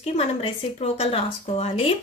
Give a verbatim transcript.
కి మనం రెసిప్రోకల్ రాసుకోవాలి.